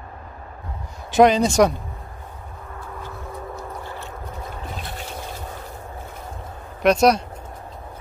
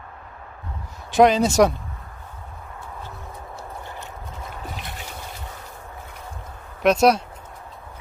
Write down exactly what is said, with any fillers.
Try it in this one. Better?